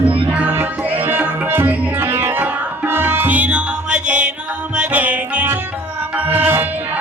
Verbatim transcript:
(no speech)